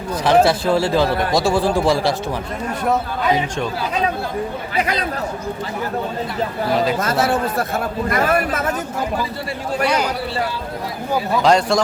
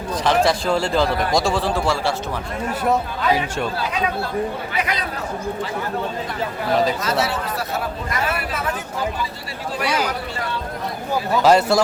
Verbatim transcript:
সাড়ে চারশো হলে দেওয়া যাবে। কত পর্যন্ত বলে কাস্টমার? তিনশো। আমরা দেখছিলাম ভাই। আসসালাম